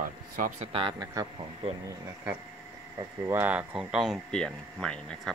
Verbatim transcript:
ซอฟต์สตาร์ทนะครับของตัวนี้นะครับก็คือว่าคงต้องเปลี่ยนใหม่นะครับ